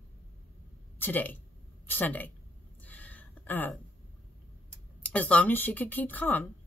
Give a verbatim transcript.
today, Sunday. Uh, as long as she could keep calm,